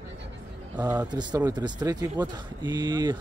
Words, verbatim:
тридцать второй тридцать третий год. И